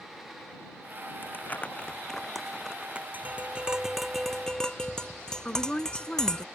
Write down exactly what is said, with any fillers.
Are we going to land?